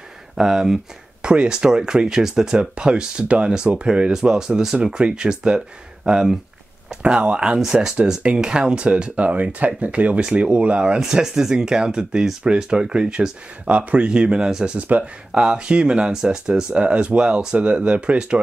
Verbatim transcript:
um, prehistoric creatures that are post-dinosaur period as well. So the sort of creatures that um, our ancestors encountered. I mean, technically, obviously, all our ancestors encountered these prehistoric creatures, our pre-human ancestors, but our human ancestors uh, as well. So that the prehistoric